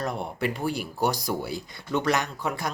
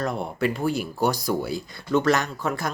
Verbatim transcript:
หล่อเป็นผู้หญิงก็สวยรูปร่างค่อนข้าง